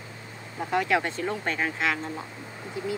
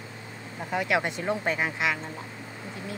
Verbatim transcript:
แล้วเขาเจ้าก็สิลงไปข้างๆนั่นแหละที่มี